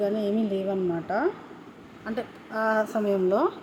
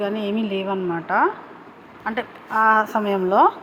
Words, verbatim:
కానీ ఏమీ లేవన్నమాట. అంటే ఆ సమయంలో